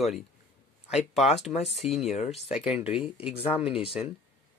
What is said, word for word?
Sorry, I passed my senior secondary examination